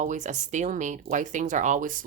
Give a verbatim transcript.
always a stalemate, why things are always